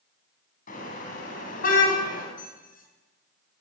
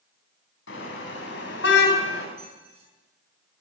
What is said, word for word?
(no speech)